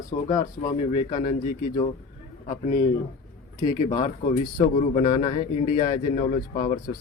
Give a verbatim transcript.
होगा। स्वामी विवेकानंद जी की जो अपनी थी कि भारत को विश्व गुरु बनाना है, India as a knowledge power